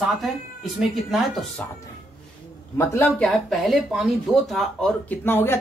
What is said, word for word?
सात है, इसमें कितना है तो सात है। मतलब क्या है, पहले पानी दो था और कितना हो गया